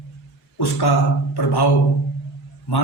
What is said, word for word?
उसका प्रभाव